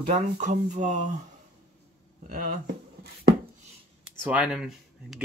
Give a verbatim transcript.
Dann kommen wir ja, zu einem